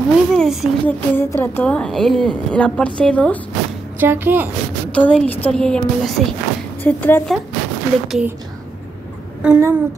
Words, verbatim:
Voy a decir de qué se trató el, la parte dos, ya que toda la historia ya me la sé. Se trata de que una muchacha